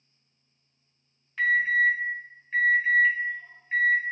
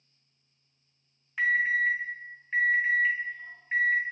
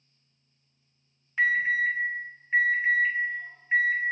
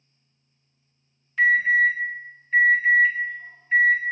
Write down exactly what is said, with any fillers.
(no speech)